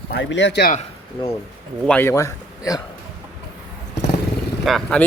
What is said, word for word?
ไปไปแล้วจ้าโน่นโหไวจังวะอ่ะอันนี้